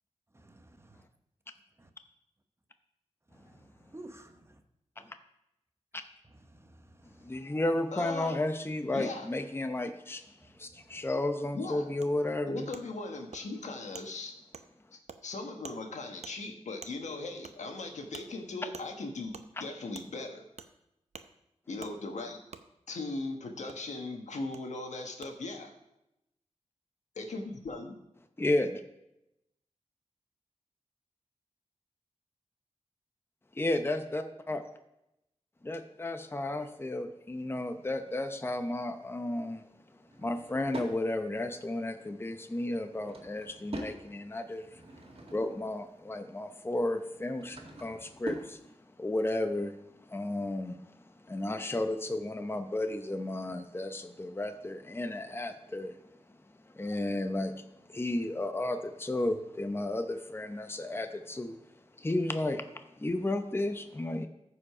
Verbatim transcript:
Did you ever plan on actually like making like sh- shows on Tubi or whatever? It could be one of them cheap kind of. Some of them are kind of cheap, but you know, hey, I'm like, if they can do it, I can do definitely better. You know, the right team, production, crew, and all that stuff. Yeah, it can be done. Yeah, yeah. That's that's how that that's how I feel. You know, that that's how my um my friend or whatever. That's the one that convinced me about actually making it. And I just wrote my like my four film sh- um, scripts or whatever. Um, and I showed it to one of my buddies of mine. That's a director and an actor, and like he a author too. Then my other friend, that's an actor too. He was like, "You wrote this?" I'm like,